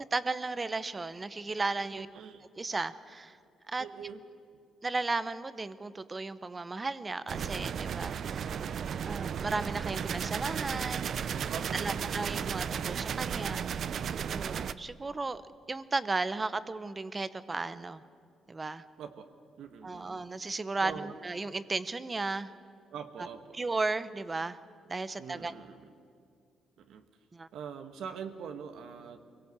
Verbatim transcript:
Sa tagal ng relasyon nakikilala niyo yung Hmm. isa't isa at yung Mm. nalalaman mo din kung totoo yung pagmamahal niya kasi 'di ba, ah, marami na kayong pinagsamahan at alam mo na yung mga tungkol sa kanya. Siguro yung tagal nakakatulong din kahit papaano, 'di ba? Opo, mm, Oo, mm. nasisigurado mo So na yung intensyon niya, Opo, ah, opo. pure 'di ba? Dahil sa Mm, tagal. mm. Mm. Na Um, sa'kin po ano at